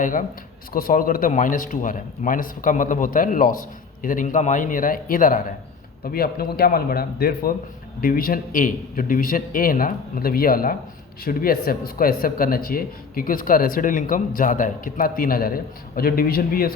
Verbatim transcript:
आएगा, इसको सॉल्व करते हैं माइनस टू आ रहा है, माइनस का मतलब होता है लॉस, इधर इनकम आ ही नहीं रहा है, इधर आ रहा है, तभी अपने को क्या मालूम पड़ा, देयरफॉर डिवीजन ए, जो डिवीजन ए है ना मतलब ये वाला शुड बी एक्सेप्ट, उसको एक्सेप्ट करना चाहिए क्योंकि उसका रेसिडुअल इनकम ज़्यादा है, कितना तीन हज़ार है, और जो डिवीजन बी है